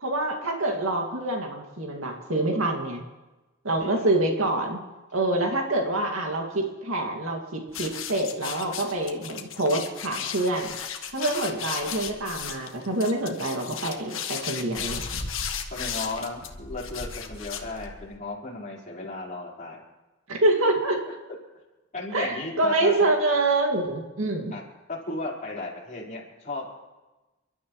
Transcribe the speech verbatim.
เพราะว่าถ้าเกิดรอเพื่อนอ่ะบางทีมันแบบซื้อไม่ทันเนี่ยเราอืมก็ซื้อไว้ก่อนเออแล้วถ้าเกิดว่าอ่ะเราคิดแผนเราคิดทริปเสร็จแล้วเราก็ไปเหมือนโพสต์ถามเพื่อนถ้าเพื่อนสนใจเพื่อนก็ตามมาแต่ถ้าเพื่อนไม่สนใจเราก็ไปไปคนเดียวก็ไปง้อนะเลิกเลิกไปคนเดียวได้ไปง้อเพื่อนทำไมเสียเวลารอตายกันอย่างนี้ก็ไม่เชิงอืมถ้าพูดว่าไปหลายประเทศเนี่ยชอบ